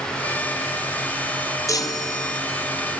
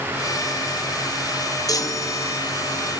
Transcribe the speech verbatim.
(no speech)